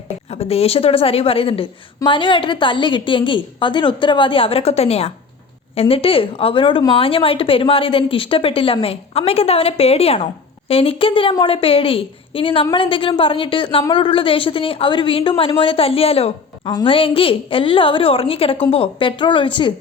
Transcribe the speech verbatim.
അപ്പം ദേഷ്യത്തോടെ സരിയു പറയുന്നുണ്ട്, മനുവേട്ടന് തല്ല് കിട്ടിയെങ്കിൽ അതിന് ഉത്തരവാദി അവരൊക്കെ തന്നെയാ. എന്നിട്ട് അവനോട് മാന്യമായിട്ട് പെരുമാറിയത് എനിക്ക് ഇഷ്ടപ്പെട്ടില്ല അമ്മേ. അമ്മയ്ക്കെന്താ അവനെ പേടിയാണോ? എനിക്കെന്തിനാ മോളെ പേടി? ഇനി നമ്മൾ എന്തെങ്കിലും പറഞ്ഞിട്ട് നമ്മളോടുള്ള ദേഷ്യത്തിന് അവർ വീണ്ടും മനുമോനെ തല്ലിയാലോ? അങ്ങനെയെങ്കിൽ എല്ലാവരും ഉറങ്ങിക്കിടക്കുമ്പോൾ പെട്രോൾ ഒഴിച്ച്